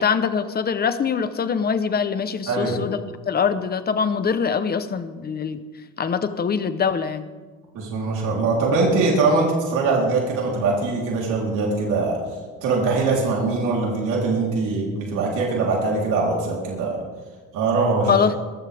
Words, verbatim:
أنت عندك الاقتصاد الرسمي والاقتصاد الموازي بقى اللي ماشي في السوق السوداء ايوه، بتاعت الأرض، ده طبعا مضر قوي أصلا لل- على المدى الطويل للدولة يعني. بسم الله ما شاء الله. طب انت طالما انت بتتفرج على فيديوهات كده، ما تبعتي لي كده شويه فيديوهات كده، ترجحي لي اسمع مين، ولا الفيديوهات اللي انت بتبعتيها كده ابعتها لي كده على الواتساب كده اقراها خلاص. واشوفها.